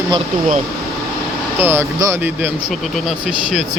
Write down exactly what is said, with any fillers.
вартувати. Так, далі йдемо. Що тут у нас іще